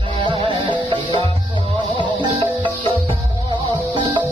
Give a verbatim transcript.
(no speech)